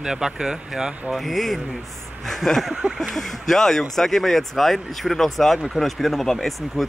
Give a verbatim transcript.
in der Backe, ja. Und, Penis. Ja, Jungs, da gehen wir jetzt rein. Ich würde noch sagen, wir können euch später nochmal beim Essen kurz